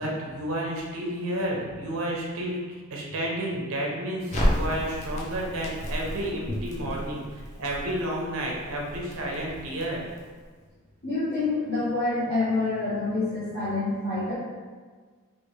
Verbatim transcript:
But you are still here, you are still standing. That means you are stronger than every empty morning, every long night, every silent tear. Do you think the world ever notices silent fighter?